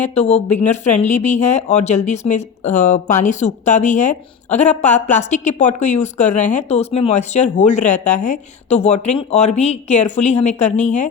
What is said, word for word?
तो वो beginner friendly भी है और जल्दी इसमें पानी सूखता भी है। अगर आप प्लास्टिक के पॉट को यूज़ कर रहे हैं तो उसमें मॉइस्चर होल्ड रहता है, तो वाटरिंग और भी केयरफुली हमें करनी है।